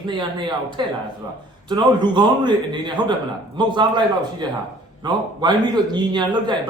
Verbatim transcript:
နှစ်ရာနှစ်ရာကိုထည့်လာဆိုတော့ကျွန်တော်တို့လူကောင်းတွေအနေနဲ့ဟုတ်တယ်မလားမုတ်စားပလိုက်တော့ရှိတဲ့ဟာနော်ဝိုင်းပြီးတော့ညီညာလောက်ကြရင်ဘ